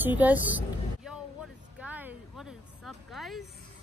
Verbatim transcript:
See you guys. Yo, what is guys? What is up, guys?